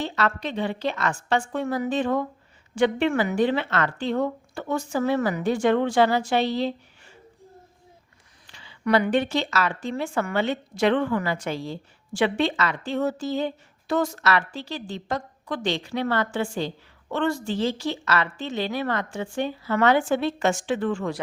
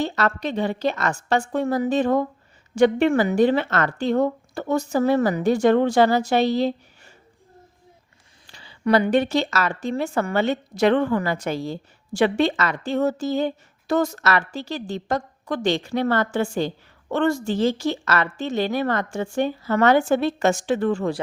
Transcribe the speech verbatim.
आपके घर के आसपास कोई मंदिर हो, जब भी मंदिर में आरती हो तो उस समय मंदिर जरूर जाना चाहिए। मंदिर की आरती में सम्मिलित जरूर होना चाहिए। जब भी आरती होती है तो उस आरती के दीपक को देखने मात्र से और उस दिए की आरती लेने मात्र से हमारे सभी कष्ट दूर हो जाते हैं।